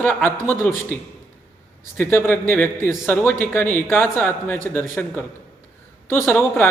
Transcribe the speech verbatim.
आत्मदृष्टी स्थितप्रज्ञ व्यक्ती सर्व ठिकाणी एकाच आत्म्याचे दर्शन करतो. तो सर्व प्रा